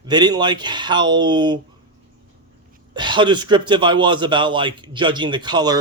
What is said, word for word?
They didn't like how how descriptive I was about like judging the color